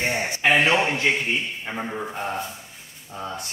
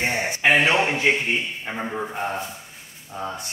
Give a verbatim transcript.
Yes. And I know in J K D, I remember uh, uh,